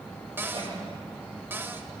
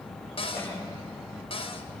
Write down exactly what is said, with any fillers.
you.